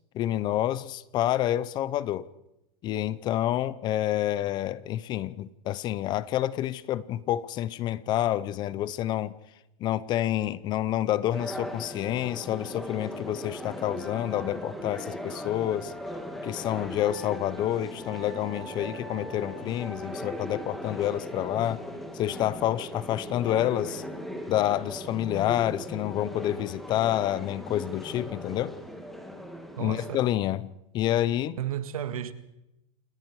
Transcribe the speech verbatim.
criminosos para El Salvador. E então, é, enfim, assim, aquela crítica um pouco sentimental, dizendo você não não tem, não, não dá dor na sua consciência, olha o sofrimento que você está causando ao deportar essas pessoas que são de El Salvador e que estão ilegalmente aí, que cometeram crimes, e você vai estar deportando elas para lá, você está afas- afastando elas da, dos familiares que não vão poder visitar, nem coisa do tipo, entendeu? Nessa Nossa, linha. E eu aí, não tinha visto.